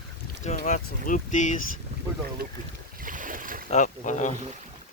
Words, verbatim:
Doing lots of loop-dees. We're going to loop it. Oh, wow.